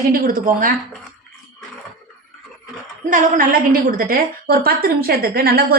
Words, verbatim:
கிண்டி கொடுத்துக்கோங்க. இந்த அளவுக்கு நல்லா கிண்டி கொடுத்துட்டு ஒரு பத்து நிமிஷத்துக்கு நல்லா